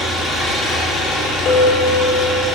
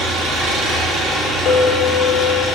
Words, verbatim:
(no speech)